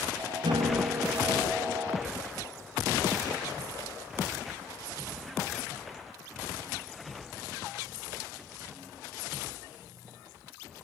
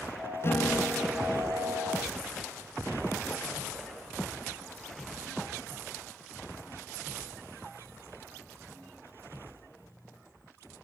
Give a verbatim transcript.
(no speech)